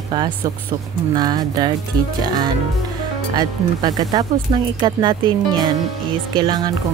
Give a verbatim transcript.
suksok na dirty dyan. At pagkatapos ng ikat natin yan is kailangan kong